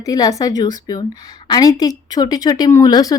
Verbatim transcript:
तील असा ज्यूस पिऊन आणि ती छोटी छोटी मुलं सुद्धा